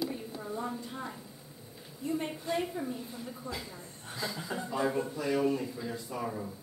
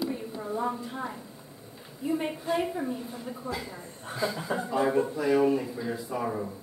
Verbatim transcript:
for you for a long time. You may play for me from the courtyard. I will play only for your sorrow.